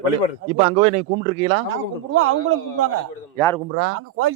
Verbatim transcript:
இப்ப அங்க போய் நீங்க கும்பிட்டு இருக்கீங்களா? அவங்களும் கும்பிடுவாங்க. யாரு கும்பிடுறா?